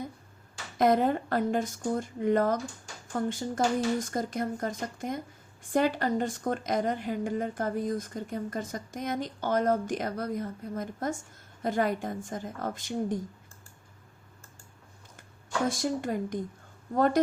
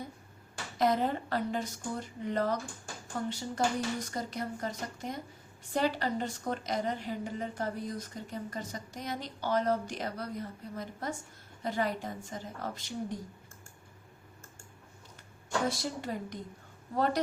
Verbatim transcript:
Error underscore log function का भी use करके हम कर सकते हैं। सेट अंडरस्कोर एरर हैंडलर का भी यूज़ करके हम कर सकते हैं, यानी ऑल ऑफ द अबव यहाँ पे हमारे पास राइट आंसर है, option D. Question twenty, what